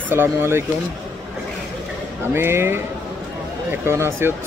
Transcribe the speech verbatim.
আসসালামু আলাইকুম। আমি এখন আছি